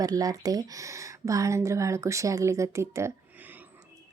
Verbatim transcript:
ಬರ್ಲಾರ್ದೆ ಭಾಳ ಅಂದ್ರೆ ಭಾಳ ಖುಷಿ ಆಗ್ಲಿಕತ್ತಿತ್ತು.